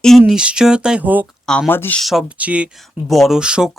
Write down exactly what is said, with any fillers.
এই নিশ্চয়তাই হোক আমাদের সবচেয়ে বড় শক্তি।